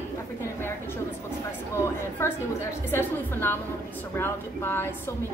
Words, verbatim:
African American Children's Books Festival, and first it was actually, it's absolutely phenomenal to be surrounded by so many